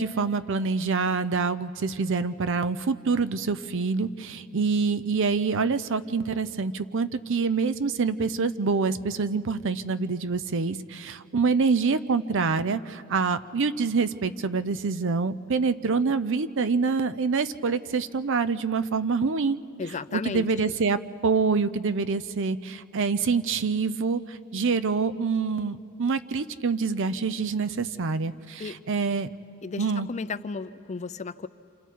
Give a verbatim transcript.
de forma planejada, algo que vocês fizeram para um futuro do seu filho. E, e aí, olha só que interessante, o quanto que, mesmo sendo pessoas boas, pessoas importantes na vida de vocês, uma energia contrária a, e o desrespeito sobre a decisão penetrou na vida e na, e na escolha que vocês tomaram de uma forma ruim. O que deveria Exatamente. ser apoio, o que deveria ser é, incentivo, gerou um- uma crítica e um desgaste desnecessária. E, É, e deixa eu só hum, comentar como, com você uma coisa.